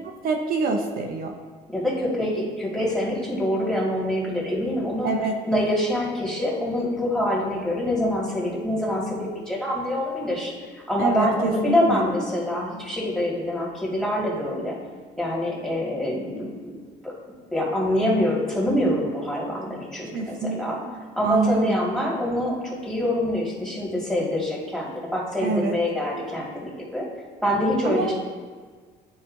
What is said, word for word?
tepki gösteriyor. Ya da köpeği, köpeği sevmek için doğru bir an olmayabilir. Eminim onunla evet. yaşayan kişi onun ruh haline göre ne zaman sevilip ne zaman sevilmeyeceğini anlıyor olabilir. Ama evet, ben bunu bilemem mesela. Hiçbir şekilde bilemem. Kedilerle de öyle. Yani e, ya anlayamıyorum, tanımıyorum bu hayvanları çünkü mesela. Ama tanıyanlar onu çok iyi yorumluyor. İşte şimdi sevdirecek kendini. Bak sevdirmeye evet. geldi kendini gibi. Ben de hiç öyle